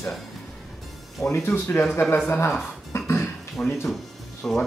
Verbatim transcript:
Only two students got less than half. Only two. So what